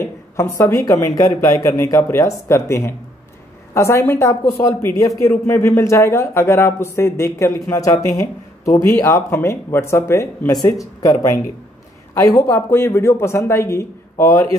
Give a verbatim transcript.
हम सभी कमेंट का रिप्लाई करने का प्रयास करते हैं। असाइनमेंट आपको सॉल्व पीडीएफ के रूप में भी मिल जाएगा। अगर आप उससे देखकर लिखना चाहते हैं तो भी आप हमें व्हाट्सएप पे मैसेज कर पाएंगे। आई होप आपको ये वीडियो पसंद आएगी और